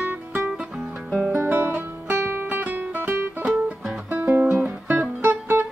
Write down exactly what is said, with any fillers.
(no speech)